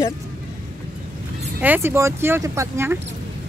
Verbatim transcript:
Eh si bocil cepatnya.